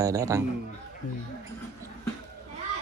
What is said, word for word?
đỡ tăng. Ừ. Ừ.